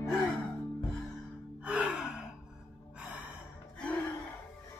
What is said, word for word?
(no speech)